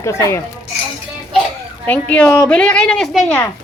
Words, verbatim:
Ito sa'yo. Thank you. Bili na kayo ng isda niya.